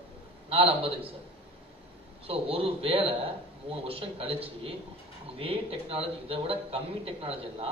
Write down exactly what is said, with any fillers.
நாலு ஐம்பதுங்க sir. So ஒரு வேலை மூணு வருஷம் கழிச்சு இதே டெக்னாலஜி, இதை விட கம்மி டெக்னாலஜி எல்லாம்